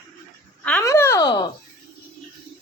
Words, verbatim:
আম্মু